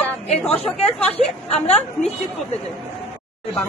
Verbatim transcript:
এই ধর্ষকের ফাঁসি আমরা নিশ্চিত করতে চাই।